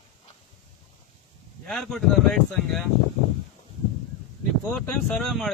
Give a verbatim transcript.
ಯಾರು ಕೊಟ್ಟಿದ್ದಾರೆ ರೈಟ್ಸ್? ಹಂಗೆ ನೀವು ಫೋರ್ ಟೈಮ್ ಸರ್ವೆ ಮಾಡಿ